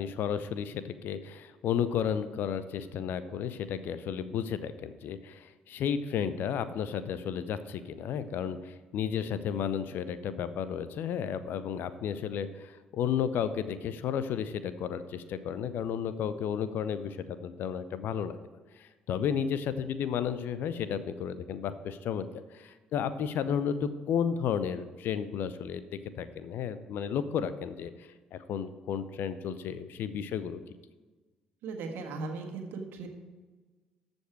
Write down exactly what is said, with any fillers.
সরাসরি সেটাকে অনুকরণ করার চেষ্টা না করে সেটাকে আসলে বুঝে দেখেন যে সেই ট্রেন্ডটা আপনার সাথে আসলে যাচ্ছে কিনা। হ্যাঁ, কারণ নিজের সাথে মানানসইয়ের একটা ব্যাপার রয়েছে। হ্যাঁ, এবং আপনি আসলে অন্য কাউকে দেখে সরাসরি সেটা করার চেষ্টা করেন না, কারণ অন্য কাউকে অনুকরণের বিষয়টা আপনার তেমন একটা ভালো লাগে না। তবে নিজের সাথে যদি মানানসই হয় সেটা আপনি করে দেখেন। বাহ, বেশ চমৎকার! তো আপনি সাধারণত কোন ধরনের ট্রেন্ডগুলো আসলে দেখে থাকেন? হ্যাঁ, মানে লক্ষ্য রাখেন যে এখন কোন ট্রেন্ড চলছে, সেই বিষয়গুলো কি, কি? আসলে দেখেন আমি কিন্তু ট্রে